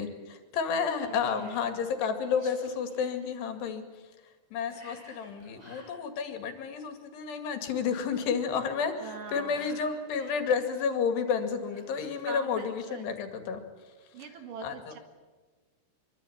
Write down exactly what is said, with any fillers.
तो मैं अ, हाँ, जैसे काफ़ी लोग ऐसे सोचते हैं कि हाँ भाई, मैं स्वस्थ रहूँगी, वो तो होता ही है, बट मैं ये सोचती थी नहीं मैं अच्छी भी दिखूँगी और मैं फिर हाँ। मेरी जो फ़ेवरेट ड्रेसेज़ है वो भी पहन सकूँगी, तो ये मेरा हाँ, बिल्कुल। मोटिवेशन रह कहता था। ये तो बहुत हाँ, अच्छा तो